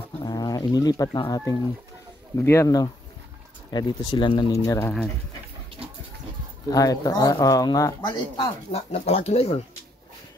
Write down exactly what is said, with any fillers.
uh, inilipat ng ating gobyerno, kaya dito sila naninirahan. Ah, ito, ah, oo nga. Maliit pa, na, napalaki na yun.